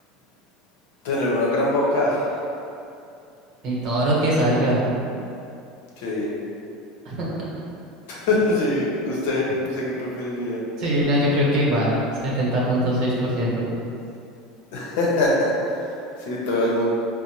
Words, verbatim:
Tener una gran boca. Y todo lo que salga. Sí. Sí. ¿Usted, usted qué preferiría? Sí, no, yo creo que igual, setenta punto seis por ciento. Sí, todo el mundo.